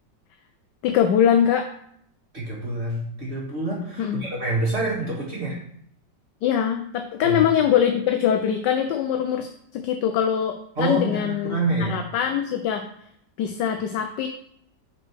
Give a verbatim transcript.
Tiga bulan, Kak. Tiga bulan, tiga bulan udah Mhm. lumayan besar ya untuk kucing ya? Iya, tap kan Oh. memang yang boleh diperjualbelikan itu umur-umur segitu, kalau kan Oh, dengan ukurannya ya? harapan sudah bisa disapih.